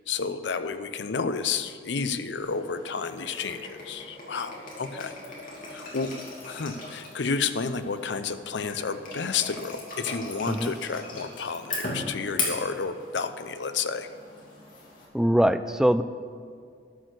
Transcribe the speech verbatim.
So that way we can notice easier over time these changes. Wow, okay. Well, hmm, could you explain like what kinds of plants are best to grow if you want to attract more pollinators to your yard or balcony, let's say? Right. So